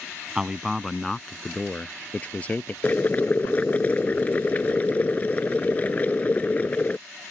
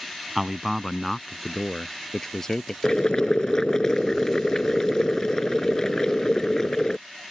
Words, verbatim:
Ali Baba knocked at the door, which was open.